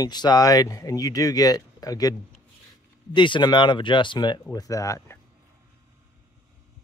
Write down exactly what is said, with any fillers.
each side, and you do get a good decent amount of adjustment with that.